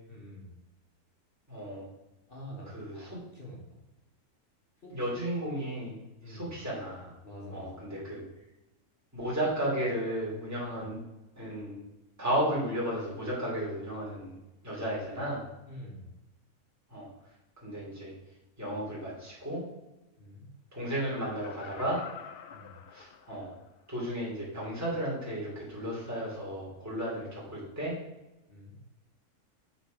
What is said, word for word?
음. 어, 소피죠. 여주인공이 음. 소피잖아. 어, 맞아. 근데 그 모자 가게를 운영하는 가업을 물려받아서 모자 가게를 운영하는 여자애잖아. 음. 어, 근데 이제 영업을 마치고 음. 동생을 만나러 가다가 음. 어, 도중에 이제 병사들한테 이렇게 둘러싸여서 곤란을 겪을 때 음.